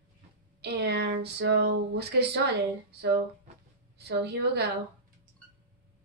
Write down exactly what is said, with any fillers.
And so let's get started. So, so here we go.